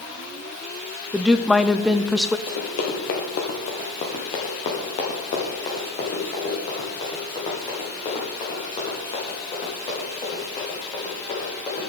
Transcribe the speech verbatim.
The Duke might have been persuaded.